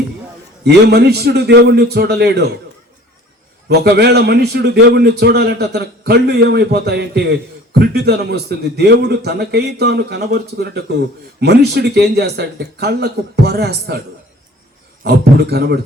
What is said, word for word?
ఏ మనుష్యుడు దేవుణ్ణి చూడలేడు. ఒకవేళ మనుష్యుడు దేవుణ్ణి చూడాలంటే అతని కళ్ళు ఏమైపోతాయంటే కృడ్డితనం వస్తుంది. దేవుడు తనకై తాను కనబరుచుకున్నట్టుకు మనుష్యుడికి ఏం చేస్తాడంటే కళ్ళకు పొరేస్తాడు, అప్పుడు కనబడుతుంది.